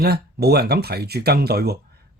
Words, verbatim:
咧冇人敢提住跟隊喎。